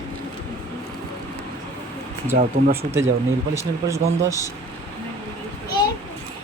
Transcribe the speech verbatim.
যাও তোমরা শুতে যাও, নেল পালিশ নেল পালিশ গন্ধ আসছে।